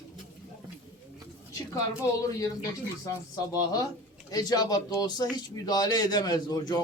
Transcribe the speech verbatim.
Çıkarma olur yirmi beş Nisan sabahı. Ecebat da olsa hiç müdahale edemezdi hocam.